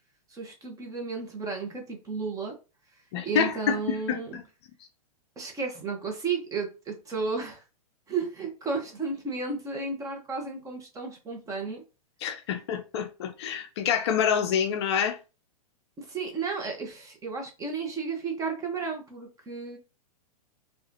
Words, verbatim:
Sou estupidamente branca, tipo Lula. E então... esquece, não consigo. Eu estou constantemente a entrar quase em combustão espontânea. Ficar camarãozinho, não é? Sim, não, eu acho que eu nem chego a ficar camarão, porque